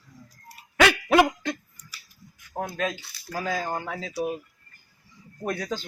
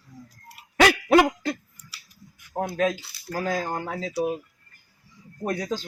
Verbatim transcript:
এই ওলা কোন ভাই মানে অনলাইনে তো কই যেতেছ